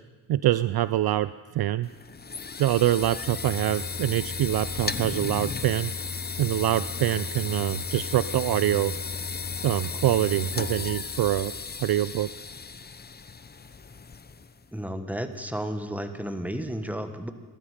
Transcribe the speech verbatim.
It doesn't have a loud fan. The other laptop I have, an H P laptop, has a loud fan, and the loud fan can uh, disrupt the audio um, quality that they need for a audiobook. Now that sounds like an amazing job.